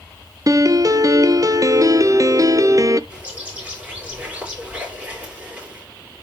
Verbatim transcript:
(no speech)